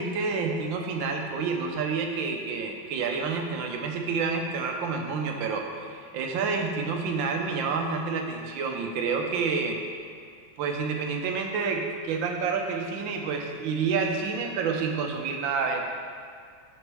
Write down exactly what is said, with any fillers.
Este Destino Final, oye, no sabía que, que, que ya lo iban a estrenar. Yo pensé que lo iban a estrenar como en junio, pero esa de Destino Final me llama bastante la atención y creo que, pues independientemente de qué tan caro esté el cine, pues iría al cine, pero sin consumir nada de